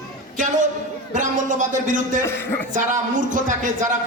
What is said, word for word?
কেন ব্রাহ্মণ্যবাদের বিরুদ্ধে? যারা মূর্খ থাকে, যারা